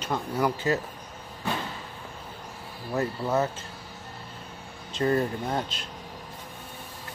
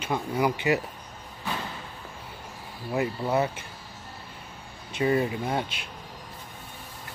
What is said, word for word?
Continental kit, white, black, interior to match.